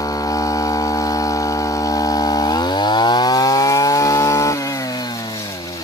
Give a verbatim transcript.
(no speech)